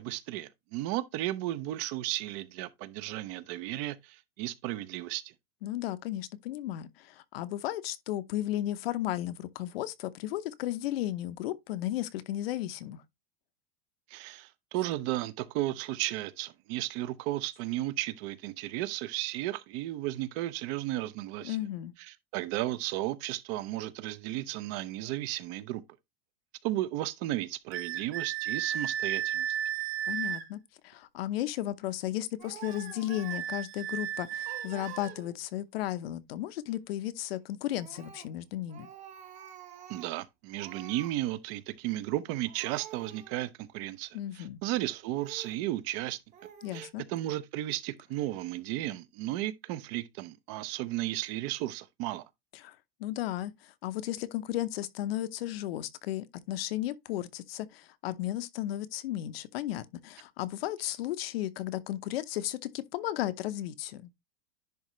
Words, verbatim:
быстрее, но требует больше усилий для поддержания доверия и справедливости. Ну да, конечно, понимаю. А бывает, что появление формального руководства приводит к разделению группы на несколько независимых. Тоже да, такое вот случается. Если руководство не учитывает интересы всех и возникают серьезные разногласия, Мгм. тогда вот сообщество может разделиться на независимые группы, чтобы восстановить справедливость и самостоятельность. Понятно. А у меня еще вопрос. А если после разделения каждая группа вырабатывает свои правила, то может ли появиться конкуренция вообще между ними? Да, между ними вот и такими группами часто возникает конкуренция Мгм. за ресурсы и участников. Ясно. Это может привести к новым идеям, но и к конфликтам, а особенно если ресурсов мало. Ну да. А вот если конкуренция становится жесткой, отношения портятся, обмена становится меньше. Понятно. А бывают случаи, когда конкуренция все-таки помогает развитию?